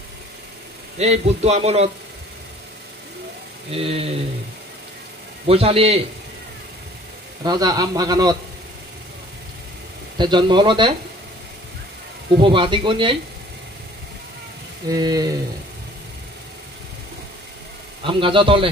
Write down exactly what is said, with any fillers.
এই বুদ্ধ আমলত বৈশালী ৰাজা আম বাগানত জন্ম হলতে উপবাসী কনিয়াই আম গাজা তলে